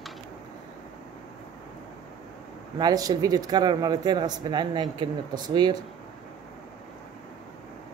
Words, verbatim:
معلش الفيديو اتكرر مرتين غصب عنا يمكن التصوير.